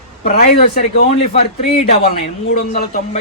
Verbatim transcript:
price వచ్చేసరికి only for three double nine మూడు వందల తొంభై